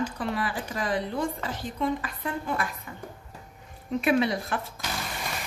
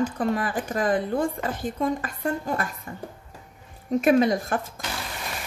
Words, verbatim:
عندكم عطر اللوز راح يكون احسن واحسن. نكمل الخفق.